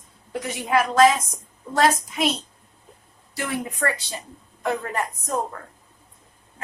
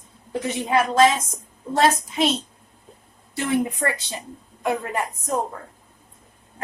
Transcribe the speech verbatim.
because you had less less paint doing the friction over that silver.